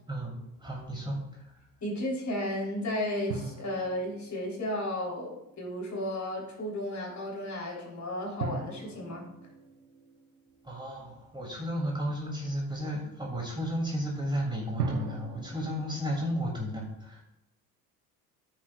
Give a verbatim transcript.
嗯，好，你说。你之前在呃学校，比如说初中呀、高中呀，有什么好玩的事情吗？哦，我初中和高中其实不是，呃，我初中其实不是在美国读的，我初中是在中国读的。